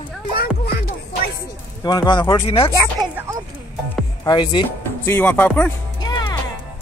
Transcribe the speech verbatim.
I want to go on the horsey. You want to go on the horsey next? Yeah, because it's open. All right, Z. Z, you want popcorn?